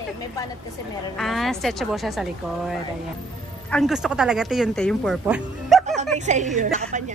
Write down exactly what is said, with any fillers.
May banat kasi meron. Ah, stretchable siya sa likod. Ayan. Ang gusto ko talaga ito yun, te, yung purple. Okay sa'yo yun.